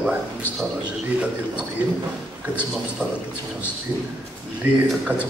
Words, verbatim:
واحد المسطره جديده ديال التقييم كتسمى مسطره ثلاثمية وستين اللي كت